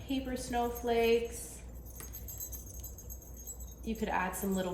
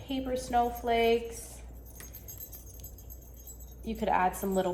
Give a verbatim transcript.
paper snowflakes. You could add some little